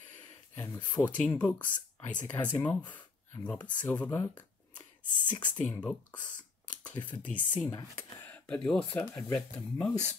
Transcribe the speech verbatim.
And with fourteen books, Isaac Asimov and Robert Silverberg. sixteen books, Clifford D. Seamack. But the author I'd read the most